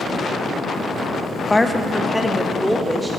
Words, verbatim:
Far from her petting with Goldwitch,